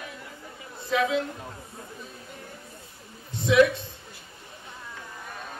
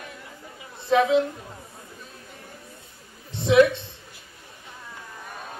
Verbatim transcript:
seven, six,